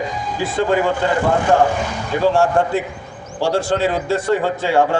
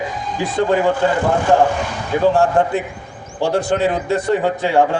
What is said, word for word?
বিশ্ব পরিবর্তনের বার্তা এবং আধ্যাত্মিক প্রদর্শনীর উদ্দেশ্যই হচ্ছে আমরা